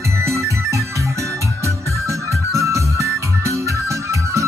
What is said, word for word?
(no speech)